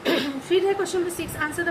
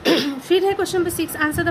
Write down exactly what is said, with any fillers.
Field here question number six. Answer the